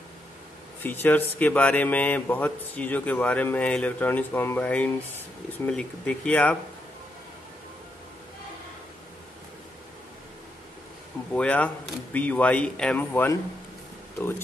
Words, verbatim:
Features के बारे में, बहुत चीज़ों के बारे में, इलेक्ट्रॉनिक्स कॉम्बाइंस इसमें लिख देखिए आप। बोया बी वाई एम वन तो